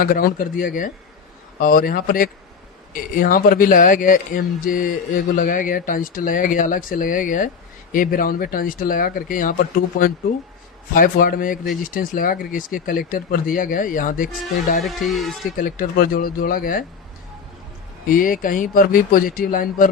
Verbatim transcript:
Ground कर दिया गया है और यहाँ पर एक यहाँ पर भी लगाया गया है एम जे एक लगाया गया है, ट्रांजिस्टर लगाया गया, अलग से लगाया गया है ए बिरानवे ट्रांजिस्टर लगा करके यहाँ पर टू पॉइंट टू फाइव वाट में एक रेजिस्टेंस लगा करके इसके कलेक्टर पर दिया गया है। यहाँ देख सकते हैं डायरेक्ट ही इसके कलेक्टर पर जोड़ा जोड़ा गया है। ये कहीं पर भी पॉजिटिव लाइन पर